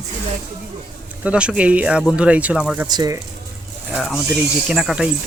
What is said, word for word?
তো দর্শক, এই বন্ধুরা এই ছিল আমার কাছে আমাদের এই যে কেনাকাটা ঈদ